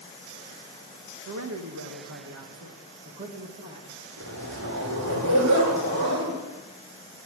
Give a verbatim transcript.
Surrender, you rebel, cried the officer, and put in the flag.